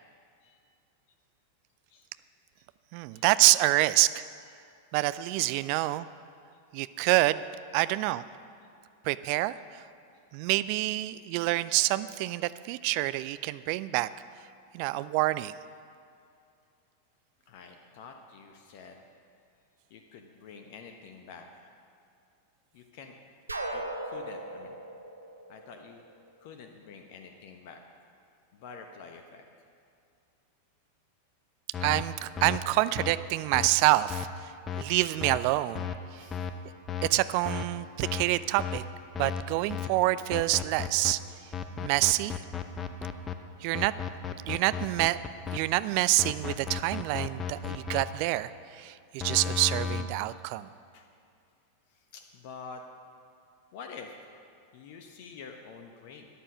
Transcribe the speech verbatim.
Hmm, that's a risk. But at least you know you could, I don't know, prepare. Maybe you learned something in that future that you can bring back. You know, a warning. I thought you said you could bring anything back. You can you couldn't, I mean, I thought you couldn't bring anything back. Butterfly effect. I'm I'm contradicting myself. Leave me alone. It's a complicated topic, but going forward feels less messy. You're not you're not me- you're not messing with the timeline that you got there. You're just observing the outcome. But what if you see your own grave?